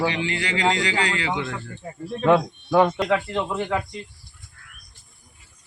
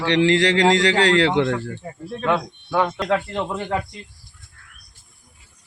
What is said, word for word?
নিজেকে নিজেকে ইয়ে করেছে। দশ টাকা কাটছি, অপরকে কাটছি।